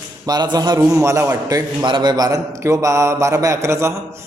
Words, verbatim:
बाराचा हा रूम मला वाटतोय बारा बाय बारा किंवा बा बारा बाय अकराचा हा